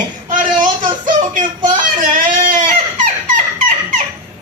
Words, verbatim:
अरे वो तो सौ के पार है।